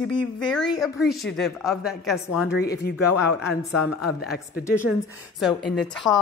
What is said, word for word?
to be very appreciative of that guest laundry if you go out on some of the expeditions. So in Natal,